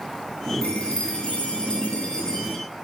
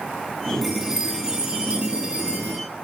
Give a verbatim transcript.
(no speech)